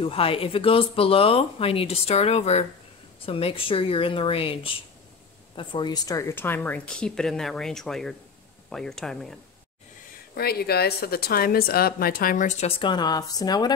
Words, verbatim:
too high. If it goes below, I need to start over. So make sure you're in the range before you start your timer, and keep it in that range while you're while you're timing it. All right, you guys, so the time is up. My timer's just gone off. So now what I'm